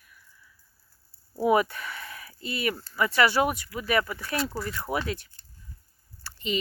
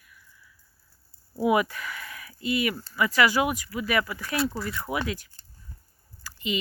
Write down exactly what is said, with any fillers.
От. І оця жовч буде потихеньку відходити.